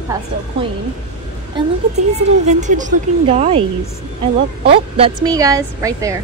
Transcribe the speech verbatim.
Pastel queen. And look at these little vintage looking guys. I love, oh, that's me guys, right there.